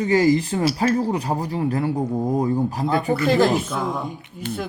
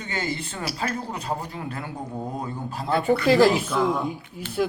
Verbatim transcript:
이게 있으면 팔십육으로 잡아주면 되는 거고 이건 반대쪽이니까. 아, 코끼리가 있어, 있어.